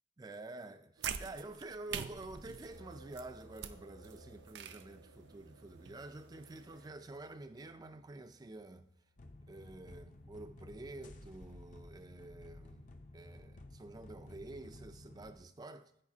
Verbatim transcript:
É, é eu, eu, eu, eu tenho feito umas viagens agora no Brasil, assim, planejamento futuro de fazer viagem. Eu tenho feito umas viagens. Eu era mineiro, mas não conhecia é, Ouro Preto, é, é, São João del Rei, essas cidades históricas.